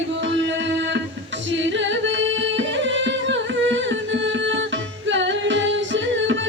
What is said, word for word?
Shirve